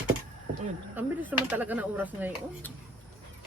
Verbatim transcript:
Mm. Ang bilis naman talaga na oras ngayon.